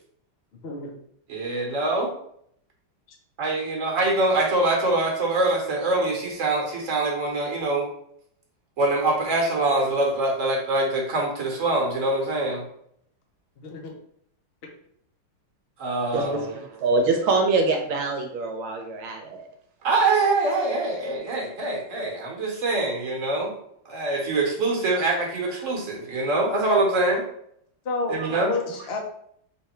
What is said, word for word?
You know? How you, you know, how you gonna, I told I told I told her, I said earlier, she sound, she sound like one of the, you know, one of them upper echelons that look like, like, like to come to the slums, you know what I'm saying? Um, oh, just call me a Get Valley girl while you're at it. Hey, hey, hey, hey, hey, hey, hey, I'm just saying, you know, uh, if you're exclusive, act like you're exclusive, you know? That's all I'm saying. So, you know?